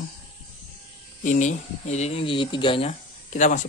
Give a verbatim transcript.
ini, ini gigi tiganya kita masih